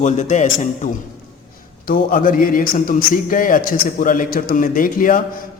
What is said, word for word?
बोल देते हैं एस एन टू। तो अगर ये रिएक्शन तुम सीख गए, अच्छे से पूरा लेक्चर तुमने देख लिया,